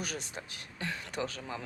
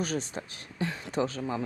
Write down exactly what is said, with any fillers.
korzystać. To, że mamy